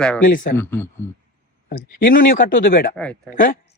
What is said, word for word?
ನಿಲ್ಲಿಸ್ತಾನೆ. ಇನ್ನು ನೀವು ಕಟ್ಟುವುದು ಬೇಡ.